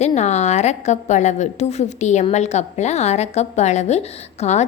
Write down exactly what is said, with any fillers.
நான் அரை கப் அளவு டூ ஃபிஃப்டி எம்எல் கப்பில் அரை கப் அளவு காய்ச்சி